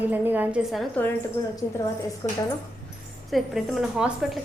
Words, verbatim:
నీళ్ళన్నీ ఆన్ చేశాను. తోడంటు కూడా వచ్చిన తర్వాత వేసుకుంటాను. సో ఇప్పుడైతే మన హాస్పిటల్